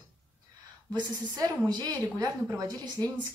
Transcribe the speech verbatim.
В СССР в музее регулярно проводились ленинские